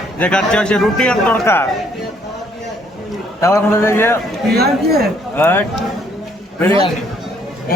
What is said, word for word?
যে খাচ্ছে হচ্ছে রুটি আর তড়কা। তারপর আমাদের যে বিরিয়ানি